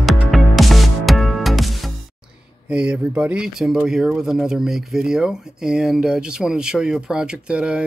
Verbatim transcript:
Hey everybody, Timbo here with another make video, and I uh, just wanted to show you a project that I